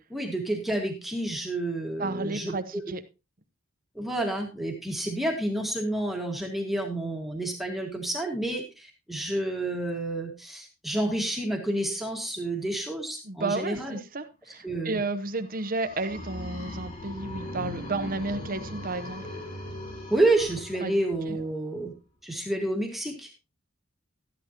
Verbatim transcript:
Oui, de quelqu'un avec qui je Parler, je peux pratiquer. voilà et puis c'est bien, puis non seulement alors j'améliore mon espagnol comme ça, mais je j'enrichis ma connaissance, heu, des choses en Bah, ouais, général. c'est ça Parce et que heu, vous êtes déjà allés dans un pays où ils parlent bah, en Amérique latine, par exemple, oui, oui, je pour suis allée pratiquer? au je suis allée au Mexique.